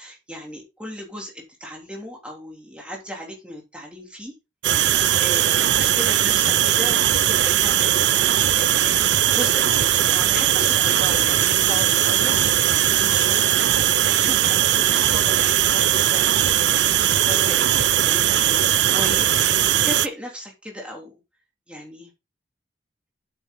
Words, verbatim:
يعني كل جزء تتعلّمه أو يعدّي عليك من التعليم فيه آآ تحسّس كده بنَفْسك كده وتبقى يعني آآ جزء من يعني حتّة صغيّرة يعني مش تقعد صغيّر وتشوف هتفيد مستقبلك إيه برضه زي ما لو لقيت مثلًا كويس تكافئ نَفْسك كده أو يعني